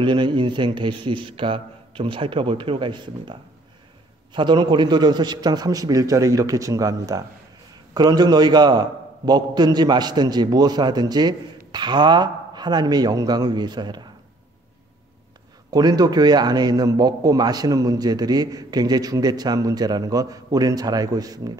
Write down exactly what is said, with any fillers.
올리는 인생 될 수 있을까 좀 살펴볼 필요가 있습니다. 사도는 고린도전서 십 장 삼십일 절에 이렇게 증거합니다. 그런즉 너희가 먹든지 마시든지 무엇을 하든지 다 하나님의 영광을 위해서 해라. 고린도 교회 안에 있는 먹고 마시는 문제들이 굉장히 중대차한 문제라는 것 우리는 잘 알고 있습니다.